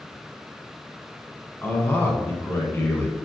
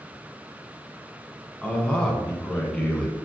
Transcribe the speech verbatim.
Aha, great idea.